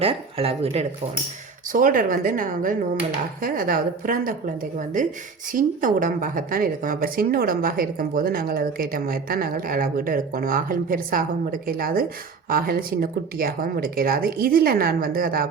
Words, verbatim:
அளவீடு எடுக்கணும். ஷோல்டர் வந்து நாங்கள் நார்மலாக அதாவது பிறந்த குழந்தைக்கு வந்து சின்ன உடம்பாகத்தான் இருக்கும். அப்போ சின்ன உடம்பாக இருக்கும்போது நாங்கள் அதுக்கேற்ற மாதிரி தான் நாங்கள் அளவீடு எடுக்கணும். ஆகலும் பெருசாகவும் எடுக்க இல்லாது, ஆகலும் சின்ன குட்டியாகவும் எடுக்க இல்லாது. இதில் நான் வந்து அதாவது